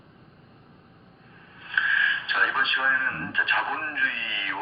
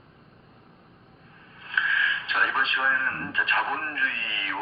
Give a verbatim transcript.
자, 이번 시간에는 자본주의